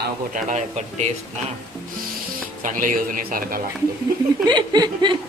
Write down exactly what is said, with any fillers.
हा घोटाळा आहे पण टेस्ट ना चांगल्या योजनेसारखा लागतो.